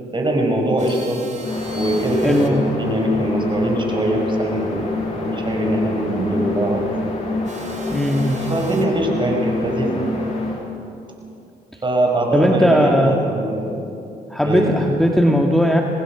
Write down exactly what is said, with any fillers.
ده من موضوع قشطة حلو. وكان يعني كنا صغيرين شوية في ثانوي شايلين إن إحنا بنعمله بقى، امم فالدنيا قشطة يعني كانت لذيذة. طب فبعدها انت بقى لما حبيت حبيت الموضوع يعني